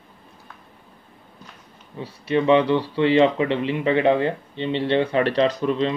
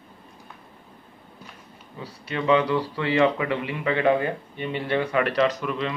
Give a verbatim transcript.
उसके बाद दोस्तों ये आपका डबलिंग पैकेट आ गया, ये मिल जाएगा साढ़े चार सौ रुपये में।